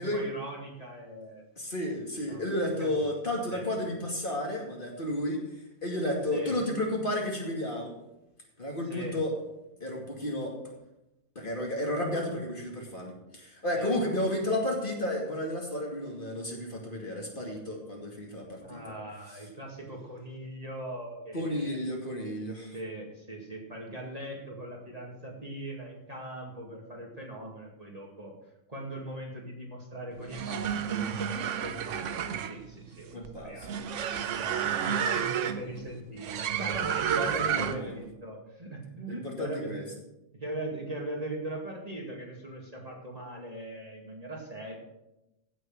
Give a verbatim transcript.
ironica e... Sì, sì, e lui ha detto, tanto da qua devi passare, ha detto lui, e gli ho detto, sì. Tu non ti preoccupare che ci vediamo. A quel sì. punto ero un pochino, perché ero, ero arrabbiato perché ero riuscito per farlo. Vabbè, comunque abbiamo vinto la partita e quella della storia lui non, non si è più fatto vedere, è sparito quando è finita la partita. Ah, il classico coniglio. Che, coniglio, coniglio. Sì, sì, sì, fa il galletto con la fidanzatina in campo per fare il fenomeno e poi dopo, quando è il momento di dimostrare con i fatti, sì, sì, sì, una storia risentita. L'importante è questo. Che avete, che avete vinto la partita, che nessuno si sia fatto male in maniera seria.